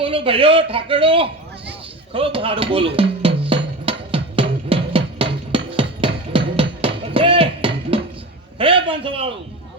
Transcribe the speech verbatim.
બોલો ભાઈઓ ઠાકડો ખૂબ સારું બોલો. હે પંથવાળું